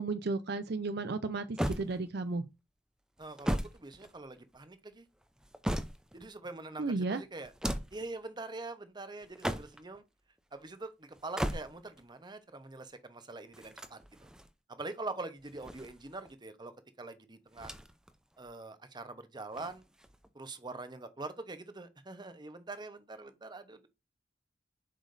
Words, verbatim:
Memunculkan senyuman otomatis gitu dari kamu? Nah, kalau aku tuh biasanya kalau lagi panik lagi. Jadi supaya Oh menenangkan iya? situasi kayak, "Iya iya, bentar ya bentar ya," jadi sambil senyum, habis itu di kepala kayak muter, "Gimana cara menyelesaikan masalah ini dengan cepat?" Gitu. Apalagi kalau aku lagi jadi audio engineer gitu ya, kalau ketika lagi di tengah, eee, acara berjalan, terus suaranya nggak keluar tuh kayak gitu tuh, "Iya bentar ya, bentar bentar, aduh."